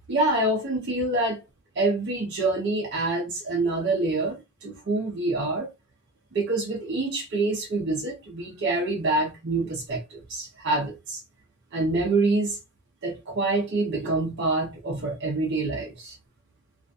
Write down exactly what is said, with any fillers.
Yeah, I often feel that every journey adds another layer to who we are because with each place we visit, we carry back new perspectives, habits, and memories that quietly become part of our everyday lives.